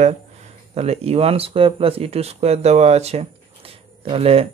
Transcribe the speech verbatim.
তাহলে ই one square plus E two square দেওয়া আছে, তাহলে